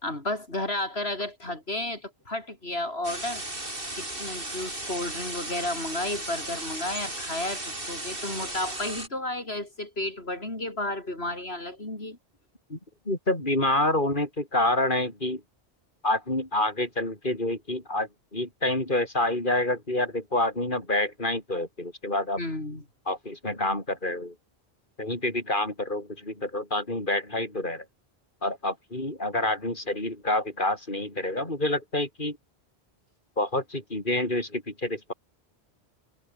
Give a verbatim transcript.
अब बस घर आकर अगर थक गए तो फट किया ऑर्डर, कितने जूस कोल्ड ड्रिंक वगैरह मंगाई, बर्गर मंगाया, खाया तो सो गए। तो मोटापा ही तो आएगा, इससे पेट बढ़ेंगे, बाहर बीमारियां लगेंगी। ये सब बीमार होने के कारण है कि आदमी आगे चल के जो है कि आज एक टाइम तो ऐसा आ ही जाएगा कि यार देखो आदमी ना बैठना ही तो है, फिर उसके बाद आप हम्म। ऑफिस में काम कर रहे हो, कहीं पे भी काम कर रहे हो, कुछ भी कर रहे हो, तो आदमी बैठा ही तो रह रहा है। और अभी अगर आदमी शरीर का विकास नहीं करेगा, मुझे लगता है कि बहुत सी चीजें हैं जो इसके पीछे